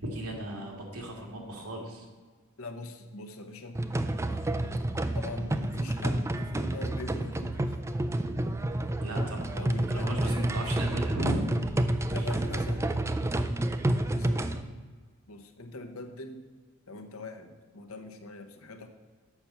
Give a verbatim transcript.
احكي لي، انا بطيخه في المطبخ خالص. لا، بص بص يا باشا. طبعا مفيش مفيش نوع بيت من غير طبيخ. لا طبعا ما بكرهاش، بس ما بعرفش نعملها. ماشي، هفهمك هفهمك بص بص بص انت بتبدل. لو انت واحد مهتم شويه بصحتك